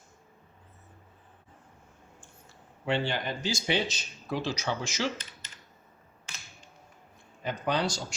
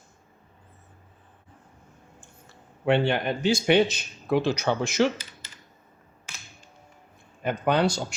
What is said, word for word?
When you're at this page, go to Troubleshoot, Advanced Options.